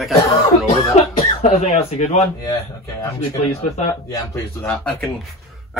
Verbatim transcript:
I can't go over that. I think that's a good one. Yeah, okay. I'm really pleased with that. Yeah, I'm pleased with that. I can